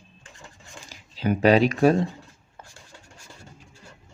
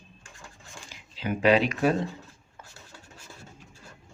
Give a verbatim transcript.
empirical